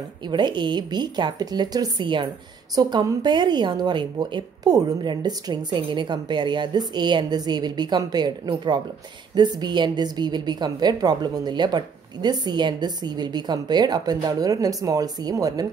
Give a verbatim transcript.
ഇവിടെ A B capital letter C ആണ്. So compare ചെയ്യാന്ന് പറയുമ്പോൾ എപ്പോഴും രണ്ട് സ്ട്രിങ്സ് എങ്ങനെ കമ്പയർ ചെയ്യുക? This A and this A will be compared, no problem. This B and this B will be compared, problem ഒന്നുമില്ല. But this C and this C will be compared. അപ്പോൾ എന്താണ്, ഒരെണ്ണം സ്മോൾ സിയും ഒരെണ്ണം